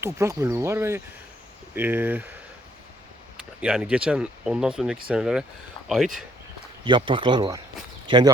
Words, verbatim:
toprak bölümü var ve e, yani geçen ondan sonraki senelere ait yapraklar var. Kendi